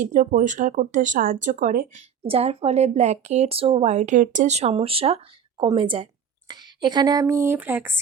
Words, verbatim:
ছিদ্র পরিষ্কার করতে সাহায্য করে, যার ফলে ব্ল্যাকহেডস ও হোয়াইট হেডসের সমস্যা কমে যায়। এখানে আমি ফ্ল্যাক্স